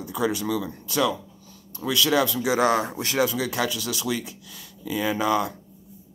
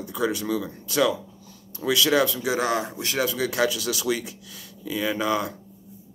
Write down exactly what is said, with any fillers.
but the critters are moving. So we should have some good uh, we should have some good catches this week, and uh,